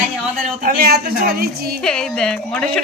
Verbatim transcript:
আমি এত ছাড়িয়েছি এই দেখ